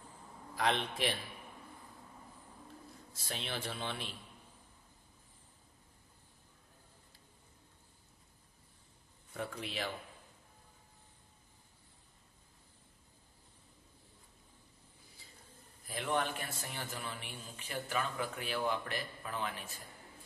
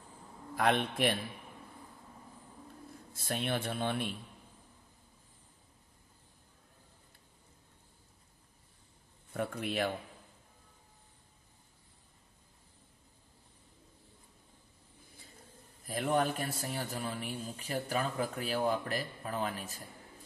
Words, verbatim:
Alkane સંયોજનોની પ્રક્રિયાઓ hello alkane સંયોજનોની મુખ્ય ત્રણ પ્રક્રિયાઓ આપણે ભણવાની છે.